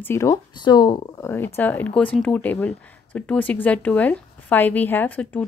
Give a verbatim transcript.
zero, so uh, it's a it goes in two table. So two six are twelve, five we have, so two